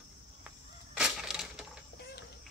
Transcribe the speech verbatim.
(no speech)